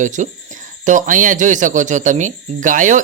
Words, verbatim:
છું। તો અહીંયા જોઈ શકો છો તમે ગાયો